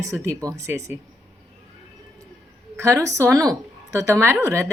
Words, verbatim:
સુધી પહોંચે છે. ખરું સોનું તો તમારું હૃદય